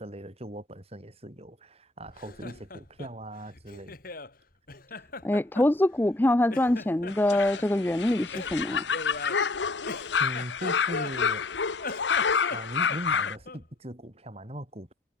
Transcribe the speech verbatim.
之类的，就我本身也是有啊、投资一些股票啊之类的。哎，投资股票它赚钱的这个原理是什么呀？嗯，就是啊，你你买的是一只股票嘛，那么股